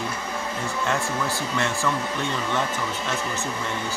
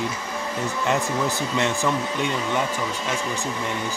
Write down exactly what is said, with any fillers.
He's asking where Superman. Some lady on the laptop is asking where Superman is.